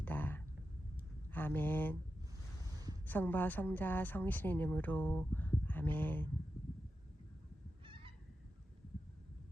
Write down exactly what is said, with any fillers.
기도드리옵나이다. 아멘. 성부와 성자 성신의 이름으로 아멘.